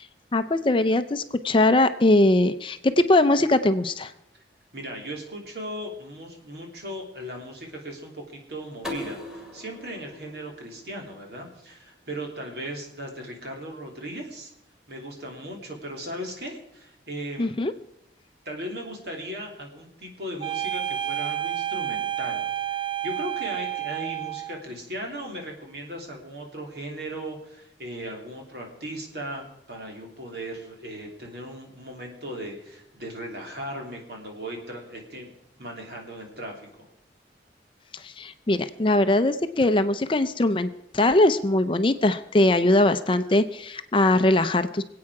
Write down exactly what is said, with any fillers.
Ah, pues deberías de escuchar a, eh, ¿qué tipo de música te gusta? Mira, yo escucho mus- mucho la música que es un poquito movida, siempre en el género cristiano, ¿verdad? Pero tal vez las de Ricardo Rodríguez me gustan mucho, pero ¿sabes qué? Em, Ujú. Tal vez me gustaría algún tipo de música que fuera algo instrumental. Yo creo que hay, hay música cristiana o me recomiendas algún otro género, eh, algún otro artista para yo poder eh, tener un, un momento de, de relajarme cuando voy tra- eh, que- manejando en el tráfico. Mira, la verdad es de que la música instrumental es muy bonita, te ayuda bastante a relajar